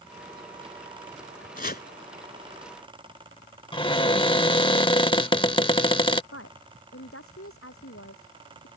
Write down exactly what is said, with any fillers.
But, industrious as he was,